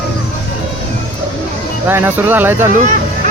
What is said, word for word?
रायना सुरू झालाय चालू.